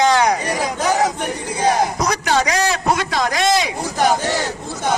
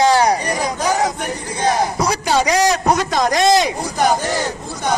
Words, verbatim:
புகுத்தாதே புகுத்தாதே புகுத்தாதே